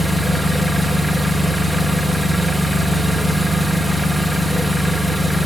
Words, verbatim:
(no speech)